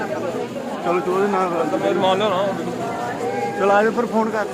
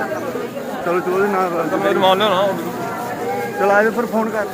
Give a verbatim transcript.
ਚਲੋ ਚਲੋ ਨਾਲ ਚਲ ਆ ਜਾ ਫਿਰ ਫੋਨ ਕਰ